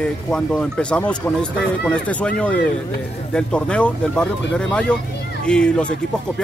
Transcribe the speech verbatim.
Cuando empezamos con este, con este sueño de, de, del torneo del barrio Primero de Mayo y los equipos copiaron.